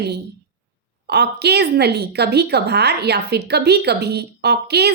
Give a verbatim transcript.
occasionally कभी कभार या फिर कभी कभी, occasionally